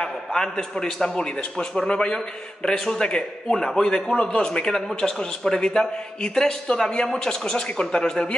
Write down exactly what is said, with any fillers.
antes por Estambul y después por Nueva York, resulta que, una, voy de culo, dos, me quedan muchas cosas por editar, y tres, todavía muchas cosas que contaros del viaje.